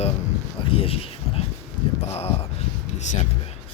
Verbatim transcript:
Ariège, voilà. Il n'y a pas... C'est simple.